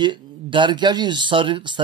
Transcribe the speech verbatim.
Dergâcı sarı